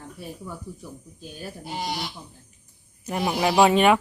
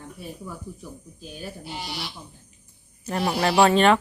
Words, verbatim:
ทำเพลงคือว่าคุยจงคุยเจแล้วก็มีสมาคมกันนายหมอกนายบอลนี่เนาะ